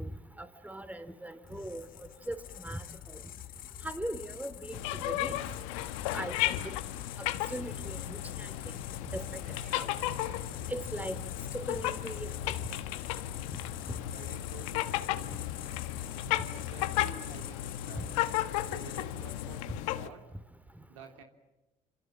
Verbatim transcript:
Uh, Florence and Rome are just magical. Have you ever been to Venice? I think it's absolutely enchanting, isn't it? It's like stepping into a the